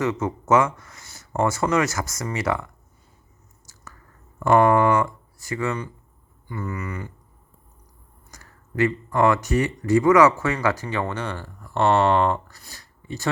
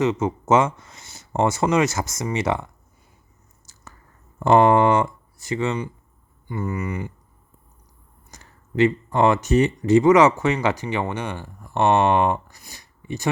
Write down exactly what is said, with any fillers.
텍스트북과 어, 손을 잡습니다. 어, 지금 음, 리, 어, 디, 리브라 코인 같은 경우는 어,